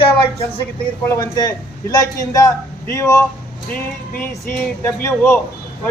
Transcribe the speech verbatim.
ಕೆಲಸಕ್ಕೆ ತೆಗೆದುಕೊಳ್ಳುವಂತೆ ಇಲಾಖೆಯಿಂದ DO D B C W O